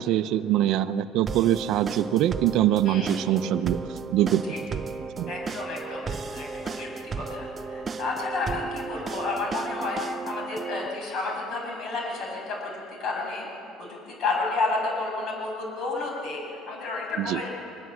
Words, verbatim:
সে সে মানে আ একে অপরের সাহায্য করে কিন্তু আমরা হুম। মানসিক সমস্যাগুলো দূর করতে পারি। একদম, একদম, একদম সত্যি কথা। তাছাড়া আমি কি বলবো, আমার মনে হয় আমাদের আ যে সামাজিকভাবে মেলামেশা যেটা প্রযুক্তির কারণে প্রযুক্তির কারণে আলাদা বলব না, বলব দৌলতে আমাদের অনেকটা জি। কমে